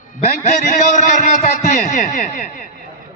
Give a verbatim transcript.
बैंकें रिकवर करना चाहती हैं।